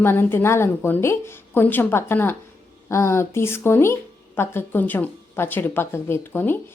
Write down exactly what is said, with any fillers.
మనం తినాలనుకోండి కొంచెం పక్కన తీసుకొని పక్కకు కొంచెం పచ్చడి పక్కకు పెట్టుకొని